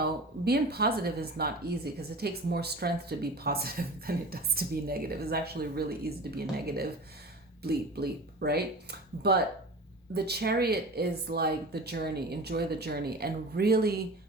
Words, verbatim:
Now, being positive is not easy because it takes more strength to be positive than it does to be negative. It's actually really easy to be a negative, bleep, bleep, right? But the chariot is like the journey, enjoy the journey, and really